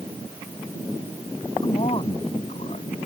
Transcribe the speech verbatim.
Come on.